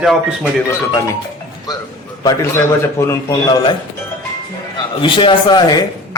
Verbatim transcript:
Office मध्ये बसत आम्ही पाटील साहेबाच्या फोनवरून फोन लावलाय. विषय असा आहे